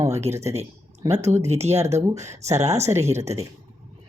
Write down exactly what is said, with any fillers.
ವಾಗಿರುತ್ತದೆ ಮತ್ತು ದ್ವಿತೀಯಾರ್ಧವು ಸರಾಸರಿ ಇರುತ್ತದೆ.